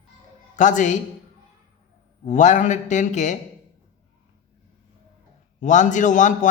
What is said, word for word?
কাজেই one hundred টেনকে one zero one